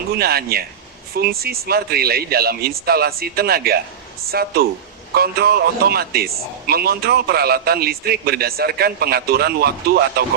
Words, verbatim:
Penggunaannya. Fungsi Smart Relay dalam instalasi tenaga. satu. Kontrol otomatis. Mengontrol peralatan listrik berdasarkan pengaturan waktu atau